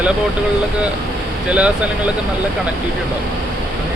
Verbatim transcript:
ചില ബോട്ടുകളിലൊക്കെ ചില സ്ഥലങ്ങളിലൊക്കെ നല്ല കണക്ടിവിറ്റി ഉണ്ടാവും.